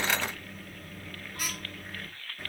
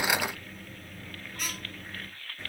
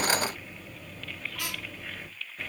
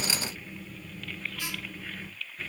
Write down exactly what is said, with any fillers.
(no speech)